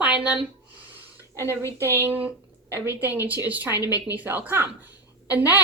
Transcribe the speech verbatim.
find them and everything, everything. And she was trying to make me feel calm. And then